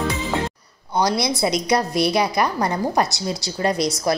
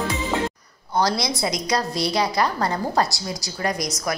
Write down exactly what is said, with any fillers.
Onion సరిగ్గా వేగాక మనము పచ్చిమిర్చి కూడా వేసుకోవాలి.